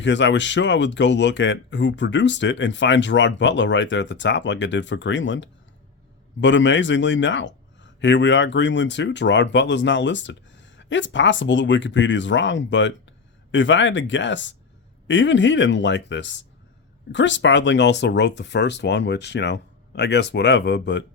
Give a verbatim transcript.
because I was sure I would go look at who produced it and find Gerard Butler right there at the top like I did for Greenland. But amazingly, no. Here we are, Greenland two, Gerard Butler's not listed. It's possible that Wikipedia is wrong, but if I had to guess, even he didn't like this. Chris Spardling also wrote the first one, which, you know, I guess whatever, but